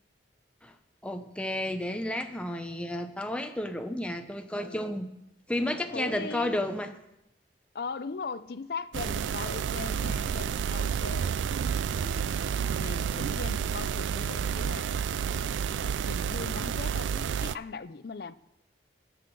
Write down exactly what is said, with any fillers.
Ok, để lát hồi ờ, tối tôi rủ nhà tôi coi chung. Phim mới chắc gia Thế đình coi thì được mà. ờ đúng rồi, chính xác, gia đình coi ok, gia đình coi ok. Ừm, tất nhiên coi cùng với vợ chứ, mà mình thương lắm, ghét không cái cái anh đạo diễn mà làm